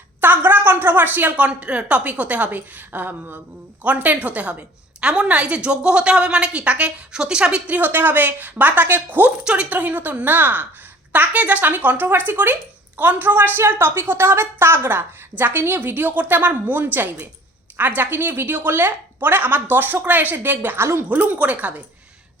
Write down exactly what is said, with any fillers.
তাগড়া controversial topic হতে হবে, content হতে হবে। এমন না এই যে যোগ্য হতে হবে মানে কি তাকে সতী সাবিত্রী হতে হবে বা তাকে খুব চরিত্রহীন হতে না, তাকে জাস্ট আমি কন্ট্রোভার্সি করি, কন্ট্রোভার্সিয়াল টপিক হতে হবে তাগড়া, যাকে নিয়ে ভিডিও করতে আমার মন চাইবে, আর যাকে নিয়ে ভিডিও করলে পরে আমার দর্শকরা এসে দেখবে হালুম হুলুম করে খাবে।